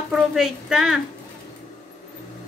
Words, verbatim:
Aproveitar